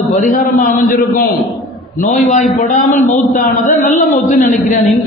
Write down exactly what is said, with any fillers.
பரிகாரமா அமைஞ்சிருக்கும். நோய்வாய்ப்படாமல் மௌத்தானதை நல்ல மௌத்துன்னு நினைக்கிறேன்.